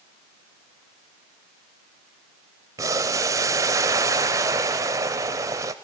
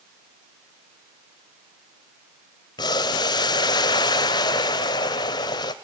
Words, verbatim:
(no speech)